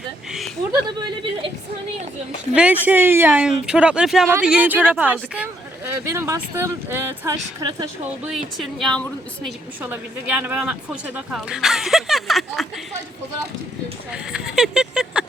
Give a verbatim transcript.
Burada da böyle bir efsane yazıyormuş. Ve şey yani çorapları falan vardı, yani yeni çorap aldık. Benim bastığım taş kara taş olduğu için yağmurun üstüne gitmiş olabilir. Yani ben Foça'da kaldım. Arkada sadece fotoğraf çekiyorum.